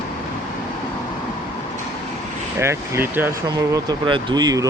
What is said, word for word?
এক লিটার সম্ভবত প্রায় দুই ইউরো।